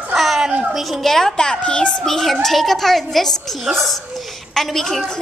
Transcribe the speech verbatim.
Um, we can get out that piece, we can take apart this piece, and we can clean